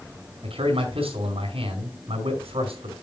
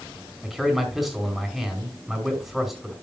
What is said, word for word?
I carried my pistol in my hand, my whip thrust with